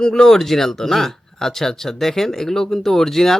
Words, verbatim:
গুলো অরিজিনাল তো না? আচ্ছা আচ্ছা, দেখেন এগুলো কিন্তু অরিজিনাল।